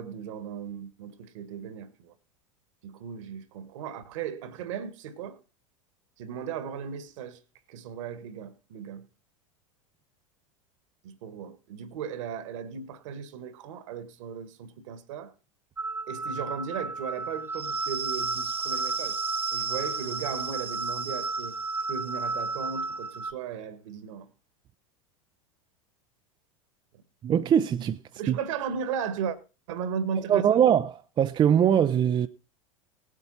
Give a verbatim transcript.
de genre dans mon truc, il était vénère, tu vois. Du coup, je, je comprends. Après, après même, tu sais quoi? J'ai demandé à voir les messages qui sont envoyés avec les gars, le gars, juste pour voir. Du coup, elle a, elle a dû partager son écran avec son, avec son truc Insta. Et c'était genre en direct, tu vois, elle n'a pas eu le temps de, de, de supprimer le message. Et je voyais que le gars, à moi, il avait demandé à ce que je peux venir à ta tante ou quoi que ce soit, et elle avait dit non. Ok, si tu... Je si- préfère m'en venir là, tu vois, à ma demande de Attends, attends, là. Parce que moi, j'ai-